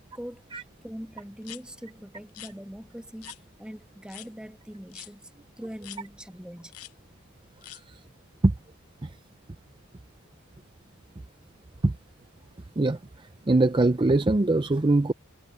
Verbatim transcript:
court can continues to protect the democracy and guide that the nations through a new challenge. Yeah. In the calculation, the Supreme Court